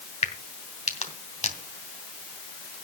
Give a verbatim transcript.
(no speech)